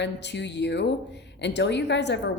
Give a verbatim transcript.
to you. And don't you guys ever